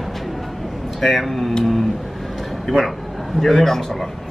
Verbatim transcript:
Eh, y bueno, ¿de qué vamos a hablar?